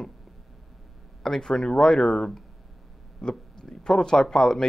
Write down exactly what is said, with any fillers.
I think for a new writer, the prototype pilot may